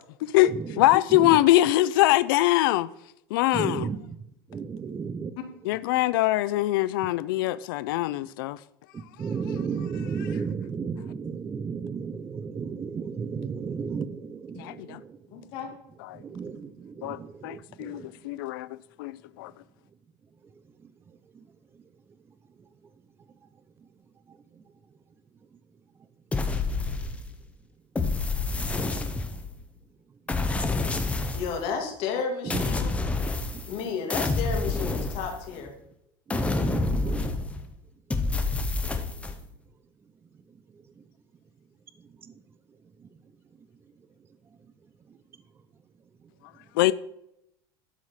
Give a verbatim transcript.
Why she want to be upside down? Mom, your granddaughter is in here trying to be upside down and stuff. But thanks to the Cedar Rapids Police Department. Yo, that stair machine, Mia, that stair machine is top tier. Wait.